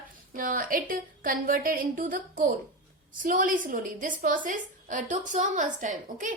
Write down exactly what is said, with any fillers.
uh, it converted into the coal. Slowly, slowly. This process uh, took so much time. Okay.